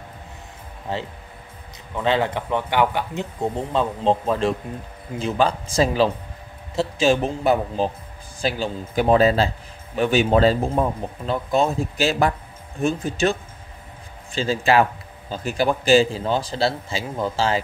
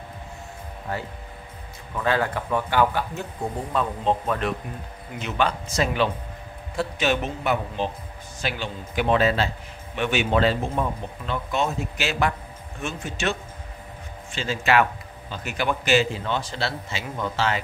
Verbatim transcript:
Đấy. Còn đây là cặp loa cao cấp nhất của bốn ba một một và được nhiều bác săn lùng thích chơi bốn ba một một, săn lùng cái model này, bởi vì model bốn ba một một nó có thiết kế bass hướng phía trước trên lên cao, và khi các bác kê thì nó sẽ đánh thẳng vào tai